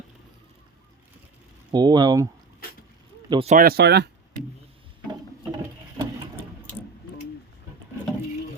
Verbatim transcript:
โอ้ครับผมเดี๋ยวซอยนะซอยนะ